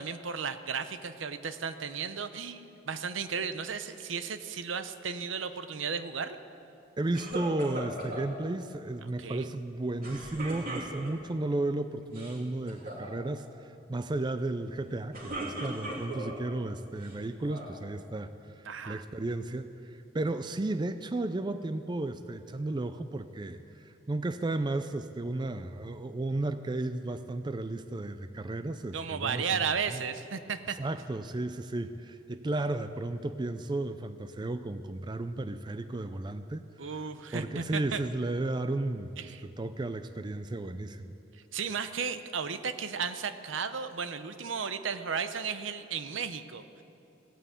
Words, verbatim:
también por las gráficas que ahorita están teniendo, bastante increíble. No sé si ese si lo has tenido la oportunidad de jugar. He visto este gameplays, okay. Me parece buenísimo. Hace mucho no lo doy la oportunidad uno de, de carreras, más allá del G T A, que pues claro, de pronto si quiero este, vehículos, pues ahí está ah. la experiencia. Pero sí, de hecho llevo tiempo este, echándole ojo porque nunca está de más este, una, un arcade bastante realista de, de carreras. Como este, variar a veces. Exacto, sí, sí, sí. Y claro, de pronto pienso, fantaseo con comprar un periférico de volante. Uh. Porque sí, sí, le debe dar un este, toque a la experiencia buenísimo. Sí, más que ahorita que han sacado, bueno, el último ahorita, el Horizon, es el en México.